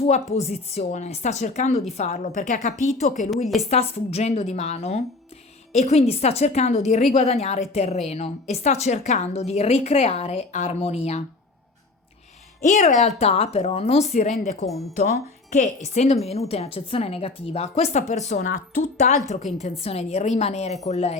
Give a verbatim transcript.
sua posizione, sta cercando di farlo perché ha capito che lui gli sta sfuggendo di mano e quindi sta cercando di riguadagnare terreno e sta cercando di ricreare armonia. In realtà però non si rende conto che, essendomi venuta in accezione negativa, questa persona ha tutt'altro che intenzione di rimanere con lei.